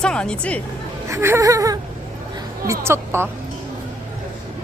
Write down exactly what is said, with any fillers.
상 아니지? 미쳤다.